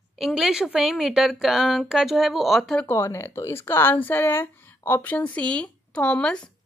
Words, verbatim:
English fame eater का, का जो है वो ऑथर कौन है? तो इसका आंसर है ऑप्शन सी, थॉमस